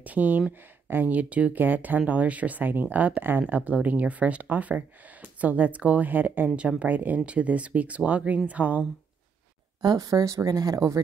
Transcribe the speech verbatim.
team, and you do get ten dollars for signing up and uploading your first offer. So let's go ahead and jump right into this week's Walgreens haul. Up first, we're going to head over